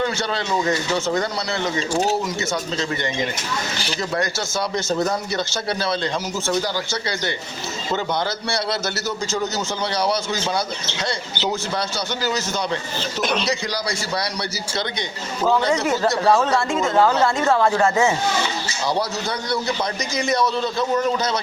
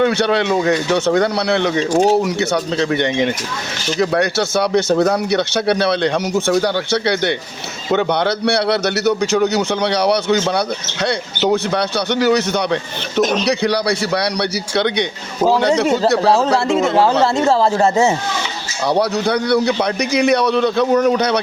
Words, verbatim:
विचार वाले लोग हैं, जो संविधान मानने वाले लोग हैं, वो उनके साथ में कभी जाएंगे नहीं, क्योंकि बैरिस्टर साहब ये संविधान की रक्षा करने वाले, हम उनको संविधान रक्षक कहते हैं। पूरे भारत में अगर दलितों पिछड़ों की मुसलमान की आवाज़ कोई बना है तो वो बैरिस्टर आसन भी वही हिसाब है, तो उनके खिलाफ ऐसी बयानबाजी करके राहुल गांधी राहुल गांधी भी आवाज़ उठाते हैं, आवाज़ उठाते थे, उनके पार्टी के लिए आवाज़ उठा उन्होंने उठाया।